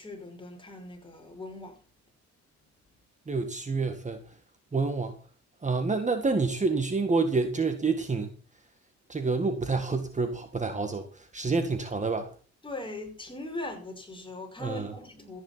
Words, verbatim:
去伦敦看那个温网。六七月份，温网，呃，那那那你去你去英国也就是也挺，这个路不太好，不是跑不太好走，时间挺长的吧？对，挺远的。其实我看了地图，